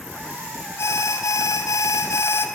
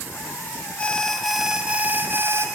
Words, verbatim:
(no speech)